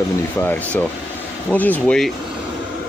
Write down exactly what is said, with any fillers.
seventy-five. So we'll just wait.